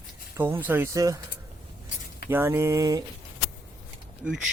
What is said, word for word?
Tohum sayısı yani üç